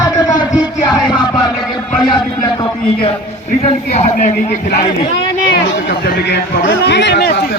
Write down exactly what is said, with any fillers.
जीत किया है यहाँ पर, लेकिन बढ़िया ट्रॉफी रिटर्न किया है मैगी के खिलाड़ी ने।